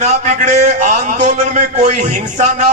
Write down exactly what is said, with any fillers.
आप इकडे आंदोलन में कोई हिंसा ना